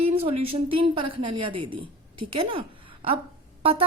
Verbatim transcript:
तीन सॉल्यूशन तीन परखने लिया दे दी, ठीक है ना। अब पता